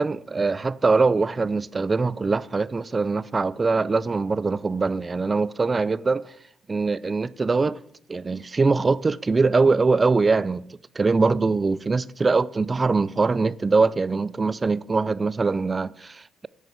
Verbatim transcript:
آه، حتى ولو احنا بنستخدمها كلها في حاجات مثلا نافعة او كده، لازم برضه ناخد بالنا. يعني انا مقتنع جدا ان النت دوت يعني فيه مخاطر كبير قوي قوي قوي. يعني انت بتتكلم برضه في ناس كتير قوي بتنتحر من حوار النت دوت. يعني ممكن مثلا يكون واحد مثلا